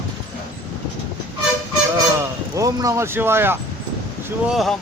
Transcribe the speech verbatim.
ఓం నమ శివాయ శివోహం.